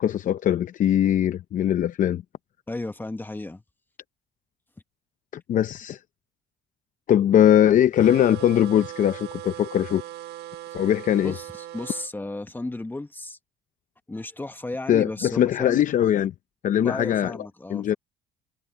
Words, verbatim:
قصص اكتر بكتير من الافلام. ايوه فعلا دي حقيقة. بس طب آه، ايه كلمنا عن ثاندر بولز كده عشان كنت بفكر اشوف هو بيحكي عن ايه. بص بص ثاندر بولز مش تحفة يعني، بس بس بس ما هو فعلا. تحرقليش قوي يعني، كلمنا لا ايوه حاجه فاهمك ان اه.